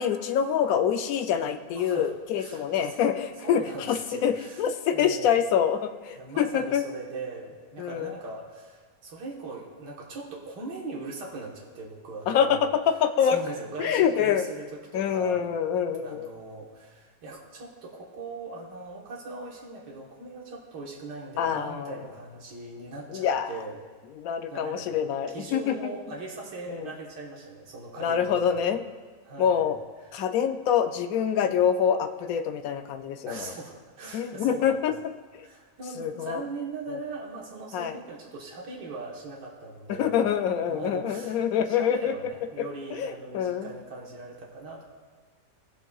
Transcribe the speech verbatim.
うちの方が美味しいじゃないっていうケースもね発生発生しちゃいそう。まさにそれで、だからなんかそれ以降なんかちょっと米にうるさくなっちゃって僕は。そうなんですよ。外食する時とか、あのいやちょっとここあのおかずは美味しいんだけど米がちょっと美味しくないんだよなみたいな感じになっちゃって。なるかもしれない。基準を上げさせられちゃいましたね。そのなるほどね。はい、もう家電と自分が両方アップデートみたいな感じですよね。すごい。残念ながら、まあその時はちょっと喋りはしなかったので、喋りはねよりしっかり感じられたかなと。